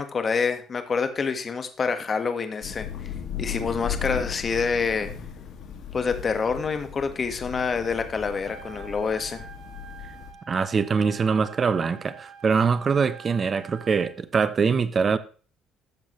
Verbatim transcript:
Me acordé, me acuerdo que lo hicimos para Halloween ese. Hicimos máscaras así de, pues de terror, ¿no? Y me acuerdo que hice una de la calavera con el globo ese. Ah, sí, yo también hice una máscara blanca, pero no me acuerdo de quién era. Creo que traté de imitar a